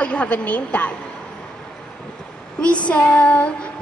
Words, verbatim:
You have a name tag. We sell